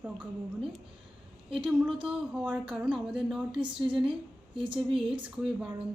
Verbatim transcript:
প্রজ্ঞাভবনে। এটি মূলত হওয়ার কারণ আমাদের নর্থ ইস্ট রিজনে এইচআইভি এইডস খুবই বাড়ন্ত